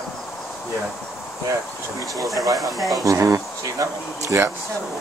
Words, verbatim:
Yeah, yeah, just coming towards the right hand post. Mm-hmm. See that one? Yeah.